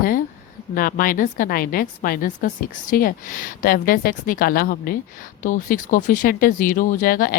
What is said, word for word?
साथ है ना माइनस का नाइन एक्स माइनस का सिक्स, ठीक है। तो एफ डैश एक्स निकाला हमने, तो सिक्स कोफिशिएंट है ज़ीरो हो जाएगा,